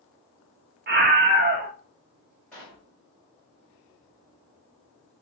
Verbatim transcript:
(no speech)